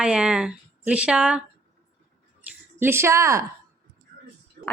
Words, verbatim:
ஏன் லிஷா லிஷா